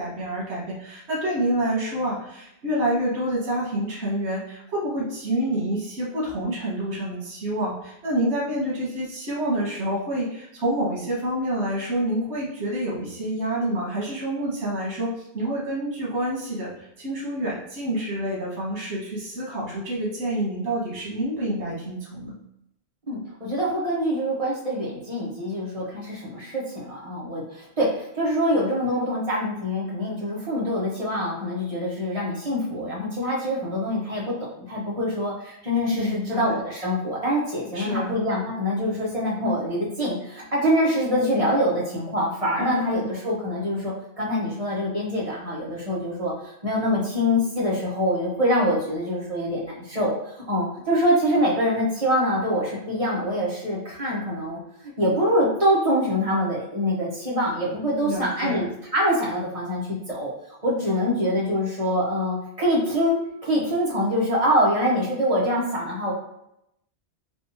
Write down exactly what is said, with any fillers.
改变而改变。那对您来说啊，越来越多的家庭成员会不会给予你一些不同程度上的期望？那您在面对这些期望的时候，会从某一些方面来说，您会觉得有一些压力吗？还是说目前来说，您会根据关系的亲疏远近之类的方式去思考，说这个建议您到底是应不应该听从呢？嗯，我觉得会根据就是关系的远近，以及就是说看是什么事情了啊。我对，就是说有这么多不同家庭成员，肯定就是父母对我的期望啊，可能就觉得是让你幸福，然后其他其实很多东西他也不懂，他也不会说真真实实知道我的生活。但是姐姐呢，她不是，一样，她可能就是说现在跟我离得近，她真真实实的去了解我的情况，反而呢，她有的时候可能就是说，刚才你说的这个边界感哈，有的时候就是说没有那么清晰的时候，会让我觉得就是说有点难受。嗯，就是说其实每个人的期望呢，对我是不一样的，我也是看可能也不是都遵循他们的那个期望，也不会都想按着了解，他们想要的方向去走。我只能觉得就是说，嗯，可以听可以听从，就是说，哦，原来你是对我这样想的哈，